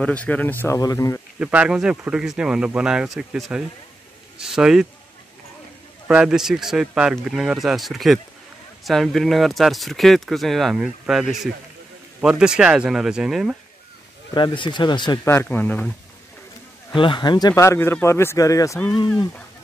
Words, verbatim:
प्रवेश गरेर यसो अवलोकन गर। यो पार्कमा चाहिँ फोटो खिच्ने भनेर बनाएको छ के छ है। शहीद प्रादेशिक शहीद पार्क वीरनगर चार सुर्खेत चाहिँ हामी वीरनगर चार सुर्खेतको चाहिँ हामी प्रादेशिक प्रदेशकै आयोजना रहेछ हैन यसमा प्रादेशिक छ त शहीद पार्क भनेर पनि। ल हामी चाहिँ पार्कभित्र प्रवेश गरेका छौँ।